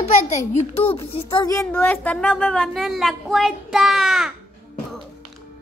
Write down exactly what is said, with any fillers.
Espérate, YouTube, si estás viendo esta, no me baneen la cuenta.